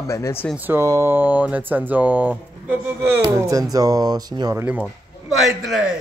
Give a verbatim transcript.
Vabbè, nel senso, nel senso, nel senso, signore Limone. Vai tre!